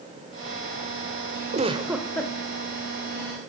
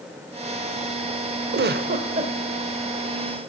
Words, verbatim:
(no speech)